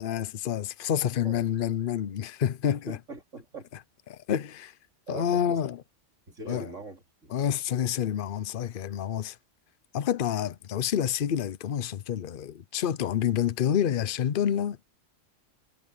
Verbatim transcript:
Ouais, c'est ça. C'est pour ça que ça fait men, men, men. Ah, franchement, Ah, cette série, elle est ouais. marrante. Ouais, cette série, c'est elle est marrante. C'est vrai qu'elle est marrante. Après, t'as, t'as aussi la série, là, comment elle s'appelle? euh, Tu vois, dans Big Bang Theory, là, il y a Sheldon, là.